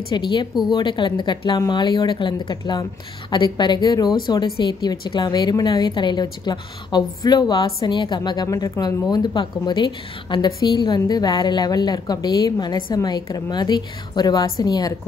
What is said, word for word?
செடியை பூவோடு கலந்து கட்டலாம், மாலையோடு கலந்து கட்டலாம். அதுக்கு பிறகு ரோஸோடு சேர்த்து வச்சுக்கலாம், வெறுமனாவே தலையில் வச்சுக்கலாம். அவ்வளோ வாசனையாக கம கமன்னு இருக்கணும். அது மோந்து பார்க்கும்போதே அந்த ஃபீல் வந்து வேறு லெவலில் இருக்கும். அப்படியே மனசை மயக்கிற மாதிரி ஒரு வாசனையாக இருக்கும்.